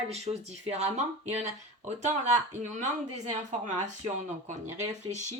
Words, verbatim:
les choses différemment. Et on a, autant là, il nous manque des informations, donc on y réfléchit.